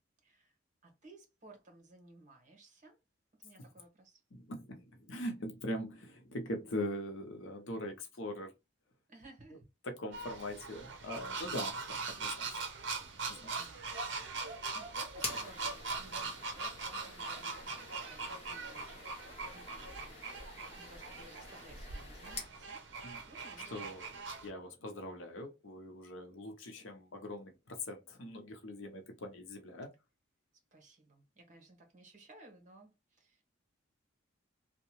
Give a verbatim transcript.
А ты спортом занимаешься? Вот у меня такой вопрос. Это прям как это э, Dora Explorer в таком формате. А, ну да, да, однозначно, однозначно. Ну, правда же вроде занимаешься, да? Там где-то какая-то тренировка или не то чтобы заставляешь себя этим заниматься. Ну, Что занимаешься. я вас поздравляю, вы уже лучше, чем огромный процент многих людей на этой планете Земля. Спасибо. Я, конечно, так не ощущаю, но